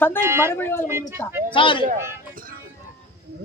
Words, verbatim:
தந்தை மறுபடியும் சாரி